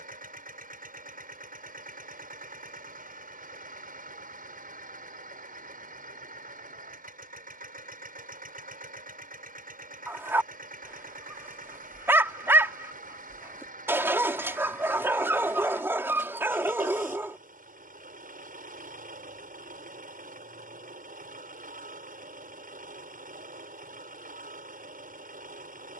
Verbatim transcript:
(no speech)